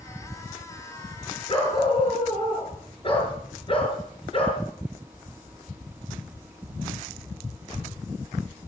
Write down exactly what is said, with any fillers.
(no speech)